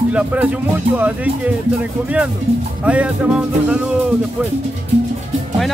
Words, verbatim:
y la aprecio mucho, así que te recomiendo. Ahí te mando un saludo después.